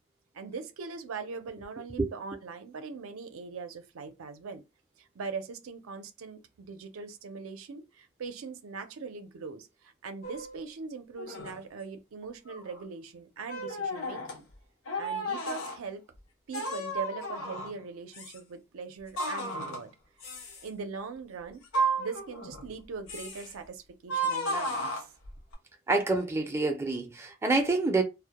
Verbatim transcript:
And this skill is valuable not only p- online but in many areas of life as well. By resisting constant digital stimulation, patience naturally grows, and this patience improves nat- uh, emotional regulation and decision making. And detox help people develop a healthier relationship with pleasure and reward. In the long run, this can just lead to a greater satisfaction and balance. I completely agree. And I think that